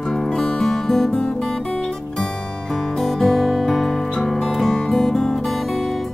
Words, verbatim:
(no speech)